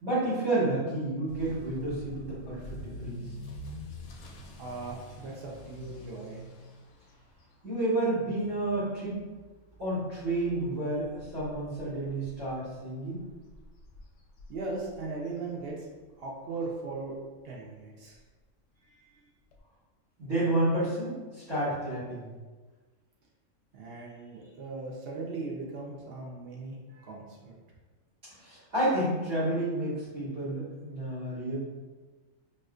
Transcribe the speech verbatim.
But if you are lucky, you get window seat with the perfect breeze. Uh, that's a pure joy. You ever been a trip on train where someone suddenly starts singing? Yes, and everyone gets awkward for ten minutes. Then one person start clapping. And uh, suddenly it becomes a mini concert. I think traveling makes people uh, real.